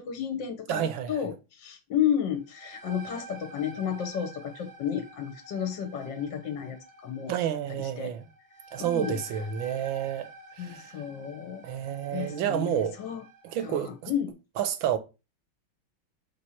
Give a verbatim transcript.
食品店とかはいはいはい。行くと、うん、あのパスタとかね、トマトソースとかちょっとにあの普通のスーパーでは見かけないやつとかもえええあったりして、えええうそうでん、すよね。そうそうでええじゃあすね。もそうう、結構、か。うん。パスタを